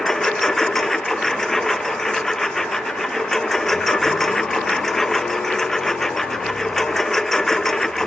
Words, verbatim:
(no speech)